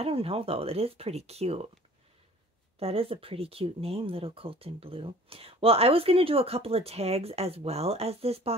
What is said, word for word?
I don't know, though. That is pretty cute. That is a pretty cute name, Little Colton Blue. Well, I was going to do a couple of tags as well as this box